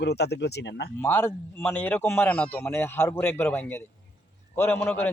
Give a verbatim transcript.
তাদেরকে চিনেন না? মার মানে এরকম মারে না তো, মানে হাড় গুড়ে একবার ভাঙিয়ে দেয় করে মনে করেন